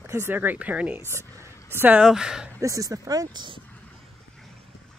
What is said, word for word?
because they're Great Pyrenees. So this is the front.